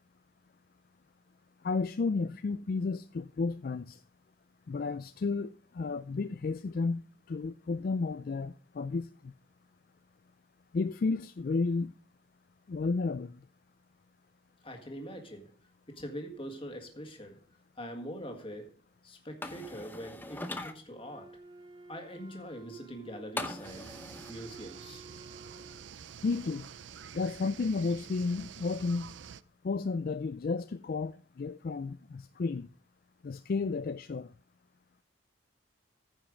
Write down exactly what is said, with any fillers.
I've shown a few pieces to close friends, but I'm still a bit hesitant to put them out there publicly. It feels very vulnerable. I can imagine. It's a very personal expression. I am more of a spectator when it comes to art. I enjoy visiting galleries and museums. Me too. There's something about seeing art in person that you just can't get from a screen. The scale, the texture.